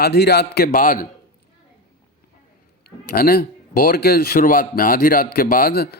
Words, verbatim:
आधी रात के बाद है ना, भोर के शुरुआत में, आधी रात के बाद